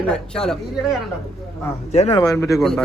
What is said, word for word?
ചേനാണ് പാരമ്പര്യമൊക്കെ ഉണ്ടാകും.